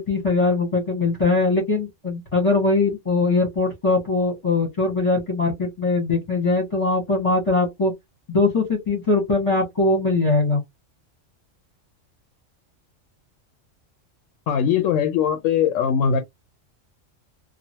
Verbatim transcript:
तीस हजार रुपए का मिलता है। लेकिन अगर वही एयरपोर्ट्स को आप वो, अ, चोर बाजार के मार्केट में देखने जाए तो वहाँ पर मात्र आपको दो सौ से तीन सौ रुपये में आपको वो मिल जाएगा। हाँ ये तो है कि वहाँ पे अ, महंगाई